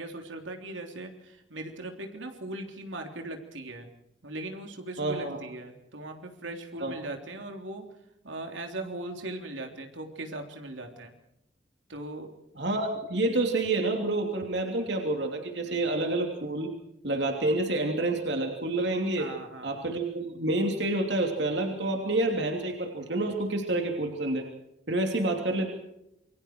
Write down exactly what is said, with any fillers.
ये सोच रहा था कि जैसे मेरी तरफ एक ना फूल की मार्केट लगती है, लेकिन वो सुबह हाँ सुबह लगती हाँ है, तो वहाँ पे फ्रेश फूल मिल हाँ जाते हैं और वो एज अ होल सेल मिल जाते हैं, थोक के हिसाब से मिल जाते हैं। तो हाँ, ये तो सही है ना ब्रो। पर मैं तो क्या बोल रहा था कि जैसे अलग अलग फूल लगाते हैं, जैसे एंट्रेंस पे अलग फूल लगाएंगे, हाँ आपका हाँ जो मेन स्टेज होता है उस पे अलग। तो अपनी यार बहन से एक बार पूछ लेना उसको किस तरह के फूल पसंद है, फिर वैसी बात कर लेते हैं।